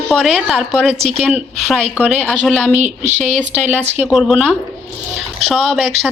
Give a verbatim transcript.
পরে তারপরে chicken fry করে। আসলে আমি সেই স্টাইল আজকে করব না, সব একসাথে